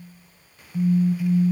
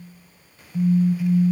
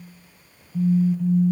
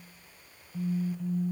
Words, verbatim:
(no speech)